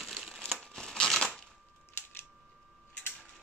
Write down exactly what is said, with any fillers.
(no speech)